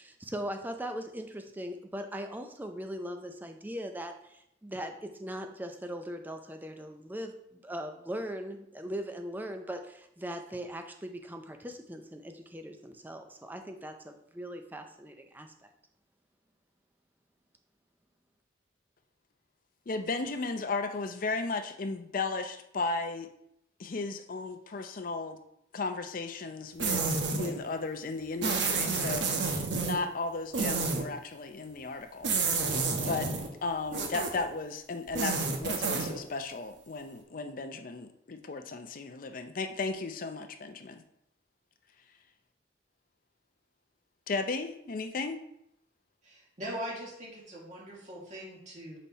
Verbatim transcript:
So I thought that was interesting, but I also really love this idea that that it's not just that older adults are there to live, uh, learn, live and learn, but that they actually become participants and educators themselves. So I think that's a really fascinating aspect. Yeah, Benjamin's article was very much embellished by his own personal conversations with, with others in the industry. So not all those gems were actually in the article. But um, that, that was, and, and that's what's so special when, when Benjamin reports on senior living. Thank, thank you so much, Benjamin. Debbie, anything? No, I just think it's a wonderful thing to